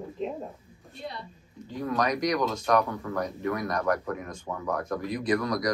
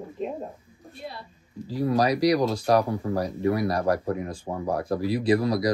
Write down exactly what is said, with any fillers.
Get them. Yeah. You might be able to stop them from by doing that by putting a swarm box up. If you give them a good